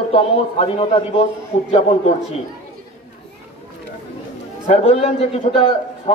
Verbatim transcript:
তম স্বাধীনতা দিবস উদযাপন করছি। স্যার বললেন যে কিছুটা